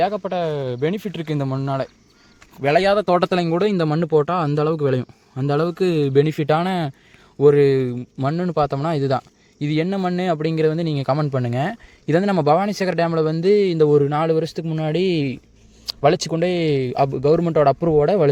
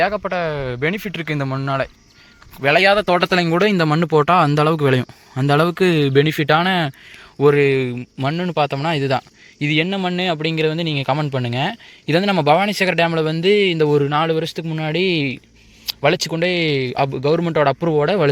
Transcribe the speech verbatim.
ஏகப்பட்ட பெனிஃபிட் இருக்குது இந்த மண்ணால். விளையாத தோட்டத்துலையும் கூட இந்த மண் போட்டால் அந்த அளவுக்கு விளையும். அந்த அளவுக்கு பெனிஃபிட்டான ஒரு மண்ணுன்னு பார்த்தோம்னா இதுதான். இது என்ன மண் அப்படிங்கிறத வந்து நீங்கள் கமெண்ட் பண்ணுங்கள். இது வந்து நம்ம பவானிசாகர் டேமில் வந்து இந்த ஒரு நாலு வருஷத்துக்கு முன்னாடி வளைச்சி கொண்டே அப் கவர்மெண்ட்டோட அப்ரூவோட வளி